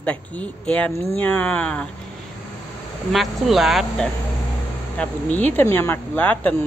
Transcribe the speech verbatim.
Daqui é a minha maculata. Tá bonita a minha maculata?